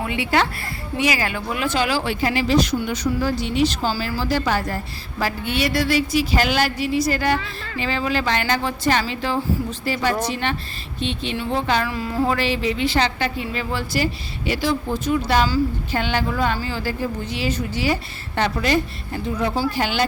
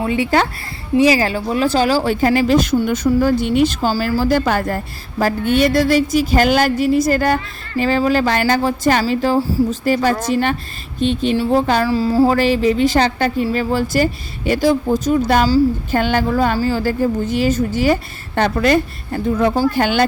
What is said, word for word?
মল্লিকা নিয়ে গেল, বললো চলো ওইখানে বেশ সুন্দর সুন্দর জিনিস কমের মধ্যে পাওয়া যায়। বাট গিয়ে তো দেখছি খেলনার জিনিস এটা নেবে বলে বায়না করছে। আমি তো বুঝতেই পারছি না কি কিনবো, কারণ মোহর এই বেবি শার্কটা কিনবে বলছে। এ তো প্রচুর দাম খেলনাগুলো। আমি ওদেরকে বুঝিয়ে সুঝিয়ে তারপরে দু রকম খেলনা